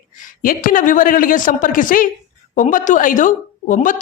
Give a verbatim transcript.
ಹೆಚ್ಚಿನ ವಿವರಗಳಿಗೆ ಸಂಪರ್ಕಿಸಿ ಒಂಬತ್ತು ಐದು ಒಂಬತ್ತು